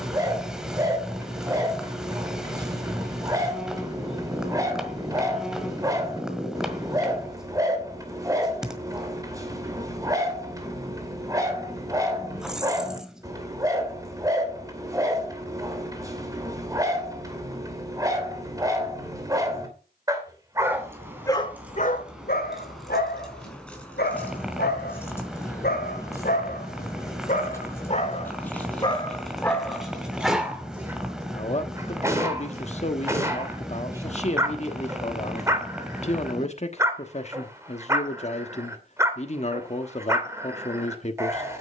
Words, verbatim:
So easy off the balance, she immediately fell down. Teleonoristic profession has geologized in leading articles of agricultural newspapers.